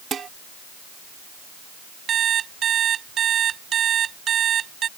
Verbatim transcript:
(no speech)